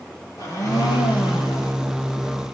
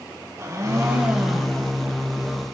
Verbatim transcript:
(no speech)